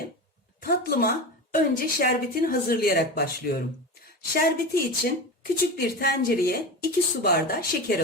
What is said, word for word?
Tatlıma önce şerbetini hazırlayarak başlıyorum. Şerbeti için küçük bir tencereye iki su bardağı şeker